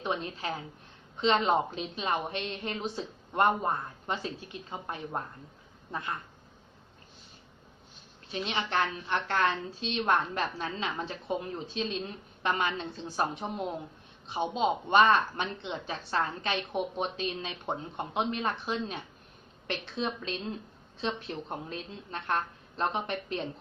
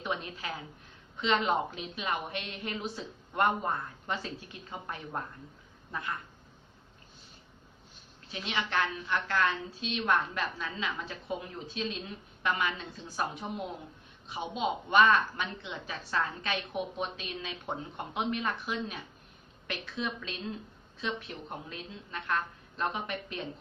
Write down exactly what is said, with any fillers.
ตัวนี้แทนเพื่อหลอกลิ้นเราให้ให้รู้สึกว่าหวานว่าสิ่งที่กินเข้าไปหวานนะคะทีนี้อาการอาการที่หวานแบบนั้นน่ะมันจะคงอยู่ที่ลิ้นประมาณ หนึ่งถึงสอง ชั่วโมงเขาบอกว่ามันเกิดจากสารไกลโคโปรตีนในผลของต้นมิราเคิลเนี่ยไปเคลือบลิ้นเคลือบผิวของลิ้นนะคะแล้วก็ไปเปลี่ยน